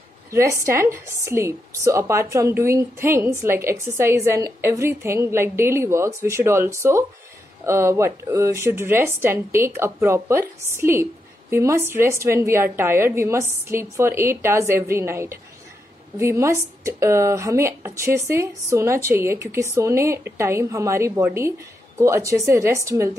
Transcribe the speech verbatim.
rest and sleep. So apart from doing things like exercise and everything like daily works, we should also uh, what uh, should rest and take a proper sleep. We must rest when we are tired. We must sleep for eight hours every night. We must uh, हमें अच्छे से सोना चाहिए, क्योंकि सोने time हमारी body को अच्छे से रेस्ट मिलता है.